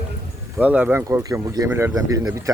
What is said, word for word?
Vallahi ben korkuyorum bu gemilerden birinde bir tane